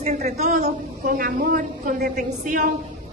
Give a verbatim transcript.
entre todos, con amor, con detención,